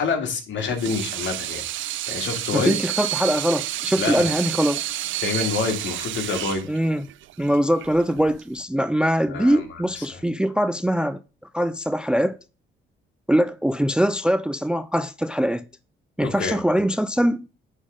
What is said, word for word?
حلقه بس ما شدنيش عامه يعني. يعني شفت ما وايت. انت اخترت حلقه غلط، شفت لا الانهي انهي خلاص. تقريبا وايت المفروض تبدا وايت. امم ما بالظبط ما ده وايت، بس ما, ما دي. بص بص في في قاعده اسمها قاعده سبع حلقات، يقول لك وفي مسلسلات صغيره بتبقى بيسموها قاعده ثلاث حلقات. ما ينفعش اوكي تحكم عليه مسلسل